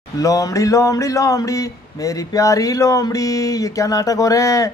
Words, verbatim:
लोमड़ी लोमड़ी लोमड़ी मेरी प्यारी लोमड़ी। ये क्या नाटक हो रहे हैं?